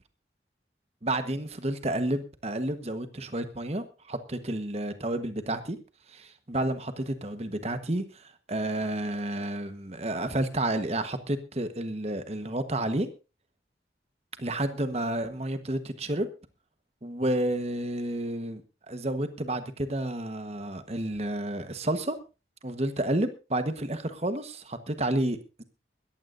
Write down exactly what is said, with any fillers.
بعدين فضلت اقلب اقلب، زودت شويه ميه، حطيت التوابل بتاعتي. بعد ما حطيت التوابل بتاعتي، آم، قفلت على حطيت ال- الغطا عليه لحد ما الميه ابتدت تتشرب. وزودت بعد كده ال- الصلصه، وفضلت اقلب. بعدين في الاخر خالص حطيت عليه